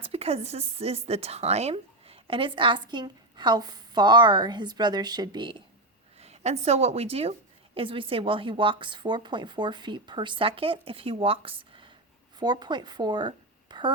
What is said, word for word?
That's because this is the time, and it's asking how far his brother should be. And so what we do is we say, well, he walks four point four feet per second. If he walks four point four